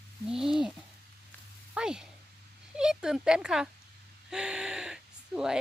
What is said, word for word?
นี่ไอ้ตื่นเต้นค่ะสวย